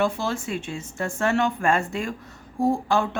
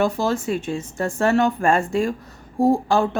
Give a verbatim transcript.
of all sages, the son of Vasudev, who out